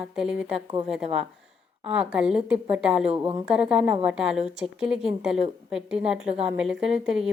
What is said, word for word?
తెలివి తక్కువ వెధవ. ఆ కళ్ళు తిప్పటాలు, వంకరగా నవ్వటాలు, చెక్కిలి గింతలు పెట్టినట్లుగా మెలికలు తిరిగి